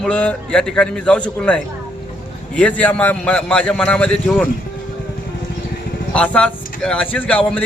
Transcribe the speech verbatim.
मुळे या ठिकाणी मी जाऊ शकलो नाही. हेच या मा, मा, माझ्या मनामध्ये ठेवून असाच अशीच गावामध्ये